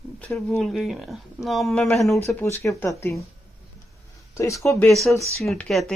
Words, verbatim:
फिर भूल गई मैं नाम, मैं महनूर से पूछ के बताती हूँ। तो इसको बेसल शीट कहते हैं।